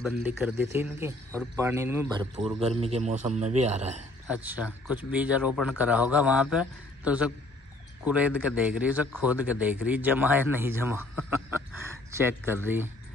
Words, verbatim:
बंदी कर दी थी इनकी और पानी में भरपूर गर्मी के मौसम में भी आ रहा है। अच्छा, कुछ बीजारोपण करा होगा वहाँ पे तो उसे कुरेद के देख रही, उसे खोद के देख रही जमा है नहीं जमा चेक कर रही।